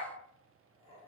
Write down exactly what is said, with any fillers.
(no speech)